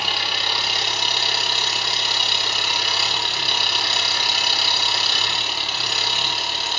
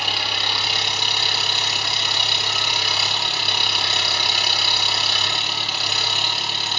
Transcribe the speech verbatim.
(no speech)